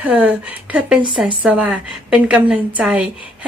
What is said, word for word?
เธอเธอเป็นแสงสว่างเป็นกำลังใจ